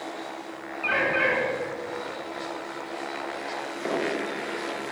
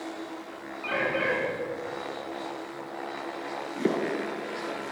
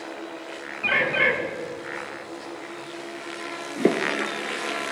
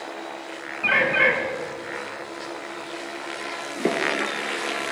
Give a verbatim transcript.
(no speech)